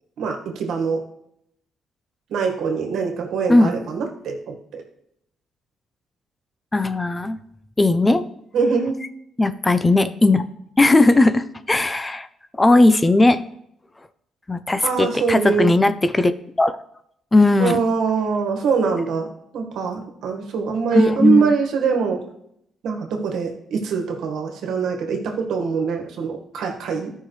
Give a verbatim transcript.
まあ行き場のない子に何かご縁があればなって思ってる。ああ、いいね。やっぱりね、いいな。多いしね。助けて家族になってくれる。うん。ああ、そうなんだ。なんか、あ、そう、あんまり、あんまりそれも、なんかどこで、いつとかは知らないけど、行ったこともね、その会、会